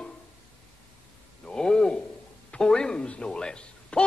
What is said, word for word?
No. Poems, no less.